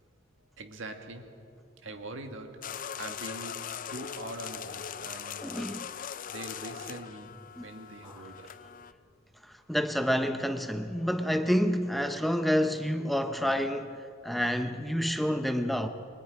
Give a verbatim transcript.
Exactly. I worry that I'm being too hard on boys and they'll resent me when they're older. That's a valid concern. But I think as long as you are trying and you shown them love,